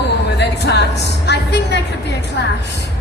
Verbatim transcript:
Or with any clash? I think there could be a clash.